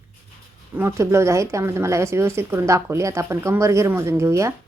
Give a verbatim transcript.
मोठे ब्लाऊज आहे त्यामध्ये मला असे व्यवस्थित करून दाखवले. आता आपण कंबर घेर मोजून घेऊया.